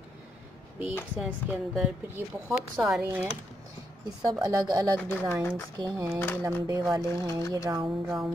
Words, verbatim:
Beads हैं इसके अंदर। फिर ये बहुत सारे हैं, ये सब अलग अलग डिज़ाइंस के हैं। ये लंबे वाले हैं, ये राउंड राउंड